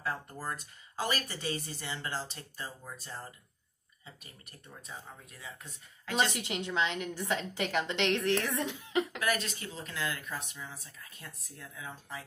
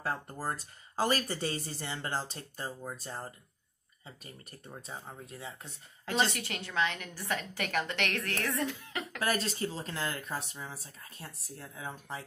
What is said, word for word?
out the words. I'll leave the daisies in, but I'll take the words out. Have Jamie take the words out, and I'll redo that. Cause I Unless just, you change your mind and decide to take out the daisies. But I just keep looking at it across the room. It's like, I can't see it. I don't like